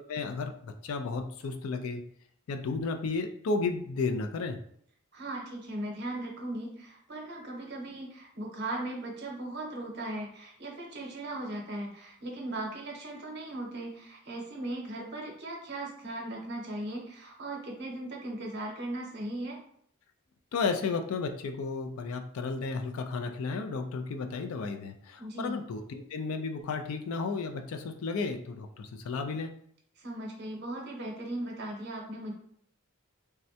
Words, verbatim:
में अगर बच्चा बहुत सुस्त लगे या दूध ना पिए तो भी देर ना करें। हाँ, ठीक है, मैं ध्यान रखूँगी। पर ना कभी-कभी बुखार में बच्चा बहुत रोता है या फिर चिड़चिड़ा हो जाता है, लेकिन बाकी लक्षण तो नहीं होते। ऐसे में घर पर क्या ख़ास ध्यान रखना चाहिए और कितने दिन तक इंतज़ार करना सही है? तो ऐसे वक्त में बच्चे को पर्याप्त तरल दें, हल्का खाना खिलाएं और डॉक्टर की बताई दवाई दें। और अगर जी, दो तीन दिन में भी बुखार ठीक ना हो या बच्चा सुस्त लगे तो डॉक्टर से सलाह भी लें। समझ गई। बहुत ही बेहतरीन बता दिया आपने मुझे।